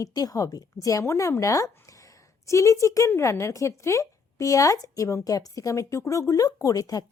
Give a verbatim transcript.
নিতে হবে। যেমন আমরা চিলি চিকেন রান্নার ক্ষেত্রে পেঁয়াজ এবং ক্যাপসিকামের টুকরোগুলো করে থাকি।